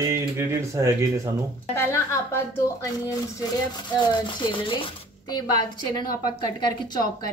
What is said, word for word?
ਇਹ ਇੰਗਰੀਡੀਐਂਟਸ ਹੈਗੇ ਨੇ ਸਾਨੂੰ। ਪਹਿਲਾਂ ਆਪਾਂ ਦੋ ਅਨੀਅਨਸ ਜਿਹੜੇ ਛਿੱਲ ਲਏ ਤੇ ਬਾਅਦ ਚ ਇਹਨਾਂ ਨੂੰ ਆਪਾਂ ਕੱਟ ਕਰਕੇ ਚੌਪ ਕਰ